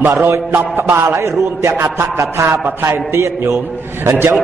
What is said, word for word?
mà rồi đọc ba lấy luôn tiếng ắt thắc cả tha và thay tiết nhổm